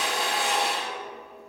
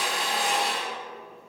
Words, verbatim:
(no speech)